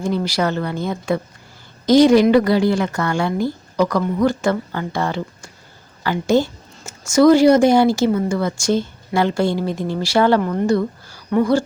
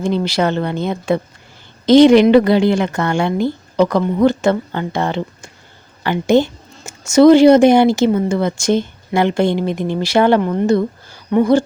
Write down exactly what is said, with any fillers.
పది నిమిషాలు అని అర్థం. ఈ రెండు గడియల కాలాన్ని ఒక ముహూర్తం అంటారు. అంటే సూర్యోదయానికి ముందు వచ్చే నలభై ఎనిమిది నిమిషాల ముందు ముహూర్తం